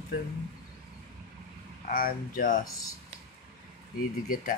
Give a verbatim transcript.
I'm just need to get that